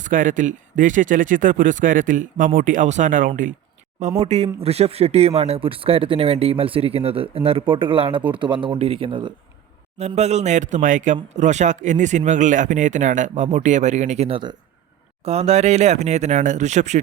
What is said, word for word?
പുരസ്കാരത്തിൽ ദേശീയ ചലച്ചിത്ര പുരസ്കാരത്തിൽ മമ്മൂട്ടി അവസാന റൗണ്ടിൽ. മമ്മൂട്ടിയും ഋഷഭ് ഷെട്ടിയുമാണ് പുരസ്കാരത്തിന് വേണ്ടി മത്സരിക്കുന്നത് എന്ന റിപ്പോർട്ടുകളാണ് പുറത്തു വന്നുകൊണ്ടിരിക്കുന്നത്. നൻപകൽ നേരത്ത് മയക്കം, റൊഷാക്ക് എന്നീ സിനിമകളിലെ അഭിനയത്തിനാണ് മമ്മൂട്ടിയെ പരിഗണിക്കുന്നത്. കാന്താരയിലെ അഭിനയത്തിനാണ് ഋഷഭ് ഷെട്ടി